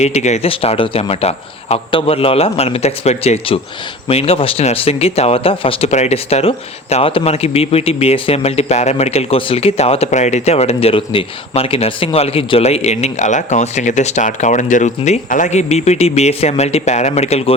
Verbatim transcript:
ఎయిట్కి అయితే స్టార్ట్ అవుతాయి అన్నమాట. అక్టోబర్లో మనం అయితే ఎక్స్పెక్ట్ చేయొచ్చు. మెయిన్గా ఫస్ట్ నర్సింగ్కి తర్వాత ఫస్ట్ ప్రైవేట్ ఇస్తారు, తర్వాత మనకి బీపీటీ, బీఎస్సీఎంఎల్టీ, పారామెడికల్ కోర్సులకి తర్వాత ప్రైవేట్ అయితే ఇవ్వడం జరుగుతుంది. మనకి నర్సింగ్ వాళ్ళకి జూలై ఎండింగ్ అలా కౌన్సిలింగ్ అయితే స్టార్ట్ కావడం జరుగుతుంది. అలాగే బీపీటీ, బీఎస్సీఎంఎల్టీ, పారామెడికల్